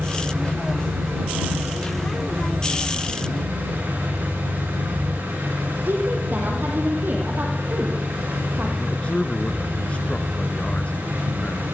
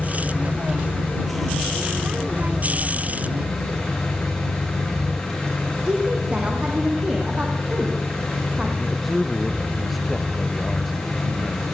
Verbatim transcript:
Now having to hear about food. Observer of the step of the art.